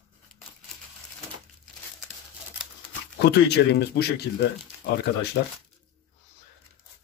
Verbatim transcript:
Kutu içeriğimiz bu şekilde arkadaşlar.